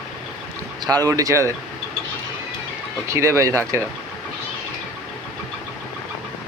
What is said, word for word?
ছাড় গুটি ছেড়ে দে, ও খিদে পেয়েছে, থাকছে না।